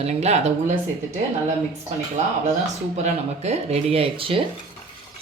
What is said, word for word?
இல்லைங்களா, அதை உள்ளே சேர்த்துட்டு நல்லா மிக்ஸ் பண்ணிக்கலாம். அவ்வளோதான், சூப்பராக நமக்கு ரெடி ஆயிடுச்சு.